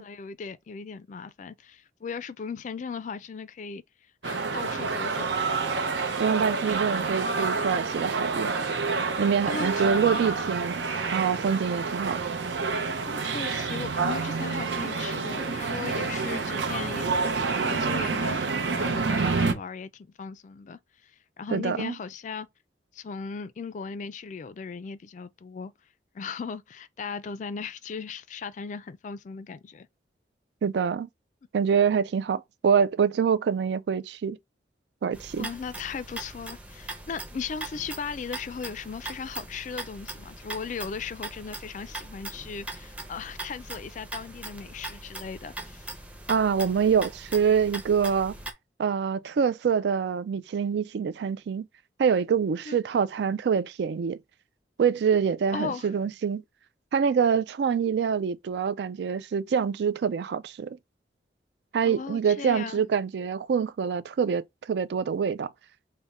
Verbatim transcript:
有一点有一点麻烦。我要是不用签证的话，真的可以到处走走。不用办签证可以去土耳其的海地，那边好像是落地签，然后风景也挺好的。土耳其我朋友之前好像也去过，因为也是酒店里面玩也挺放松的。然后那边好像从英国那边去旅游的人也比较多，然后大家都在那儿就是沙滩上很放松的感觉。是的，感觉还挺好。我我之后可能也会去土耳其。哦，那太不错了。那你上次去巴黎的时候有什么非常好吃的东西吗？就是我旅游的时候真的非常喜欢去呃探索一下当地的美食之类的。啊，我们有吃一个呃特色的米其林一星的餐厅，它有一个午市套餐，特别便宜，位置也在很哦，市中心。它那个创意料理主要感觉是酱汁特别好吃，它那哦，个这样，酱汁感觉混合了特别特别多的味道，